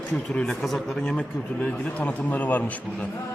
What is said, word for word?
kültürüyle, Kazakların yemek kültürüyle ilgili tanıtımları varmış burada.